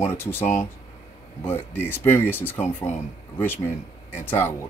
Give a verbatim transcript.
one or two songs, but the experiences come from Richmond and Tidewater.